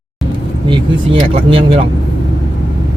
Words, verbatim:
นี่คือสี่แยกหลักเมืองพี่น้อง